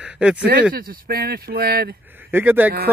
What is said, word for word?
It's this is a Spanish lead. Look at that. Uh,